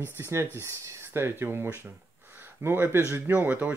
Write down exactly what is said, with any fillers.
Не стесняйтесь ставить его мощным. Ну, опять же, днем это очень